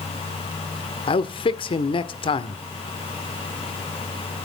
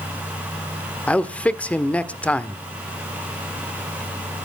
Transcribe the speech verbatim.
I'll fix him next time.